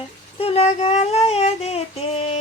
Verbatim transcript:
तुला घालाया देते.